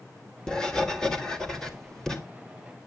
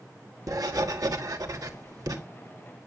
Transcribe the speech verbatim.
(no speech)